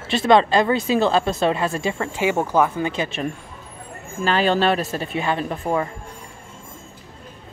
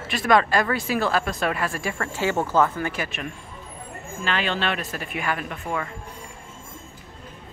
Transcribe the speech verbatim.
Just about every single episode has a different tablecloth in the kitchen. Now you'll notice it if you haven't before.